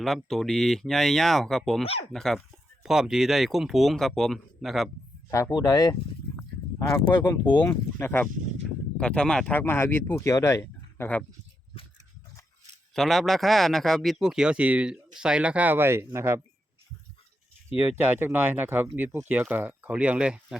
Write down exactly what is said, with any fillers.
ลำตัวดีใหญ่ยาวครับผมนะครับพร้อมที่ได้คุ้มผูงครับผมนะครับถ้าผู้ใดหาควายคุ้มผูงนะครับก็สามารถทักมาหาวิทย์ผู้เขียวได้นะครับสำหรับราคานะครับวิทย์ผู้เขียวสีใส่ราคาไว้นะครับเกี่ยวจ่ายจักหน่อยนะครับวิทย์ผู้เขียวกับเขาเลี้ยงเลยนะ